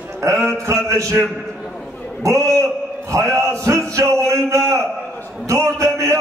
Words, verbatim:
Evet kardeşim, bu hayasızca oyuna dur demeye